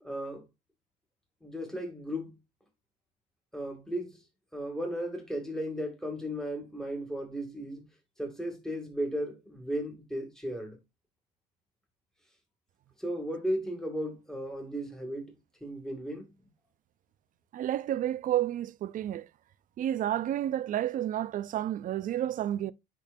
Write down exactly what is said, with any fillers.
uh, just like group. Uh, please, uh, one another catchy line that comes in my mind for this is success tastes better when ta- shared. So, what do you think about uh, on this habit thing win-win? I like the way Covey is putting it. He is arguing that life is not a sum, a zero sum game.